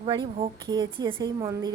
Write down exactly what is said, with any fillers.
বাড়ি ভোগ খেয়েছি সেই মন্দিরে।